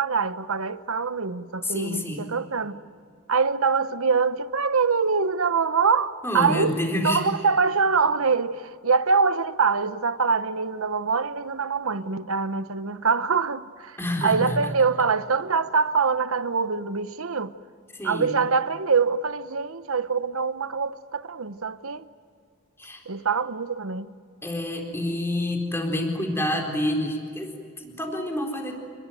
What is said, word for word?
papagaio, o papagaio fala mesmo, só que sim, ele sim. fica cantando. Aí ele tava subiando, tipo, ai, nenenzinho da vovó. Oh, aí todo mundo se apaixonou por ele. E até hoje ele fala, ele só sabe falar nenenzinho da vovó e nenenzinho da mamãe, que a minha tia vai ficar falando. Aí ele aprendeu a falar, de tanto que ela ficava falando na casa do ouvido do bichinho, sim. a bichinha até aprendeu. Eu falei, gente, acho que eu vou comprar uma calopsita pra mim, só que eles falam muito também. É, e também cuidar deles, porque todo animal faz